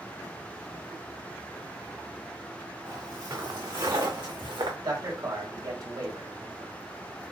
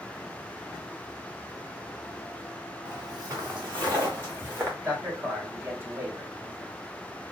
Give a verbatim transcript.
Stop your car. We get to wait.